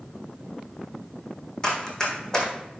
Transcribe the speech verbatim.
(no speech)